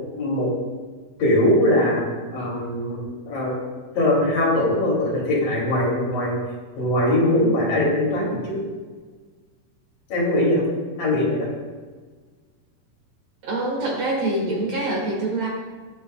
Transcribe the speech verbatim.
một kiểu là ờm, ờ, tức là hao tổn, ờ, gọi là thiệt hại ngoài ngoài ngoài ý muốn mà đã được tính toán từ trước. Em có nghĩ gì không? Anh nghĩ vậy đó. Ờ, thật ra thì những cái ở thì tương lai